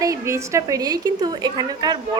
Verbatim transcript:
এই ব্রিজটা পেরিয়েই কিন্তু এখানকার বড়